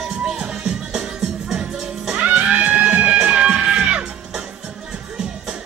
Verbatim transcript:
(no speech)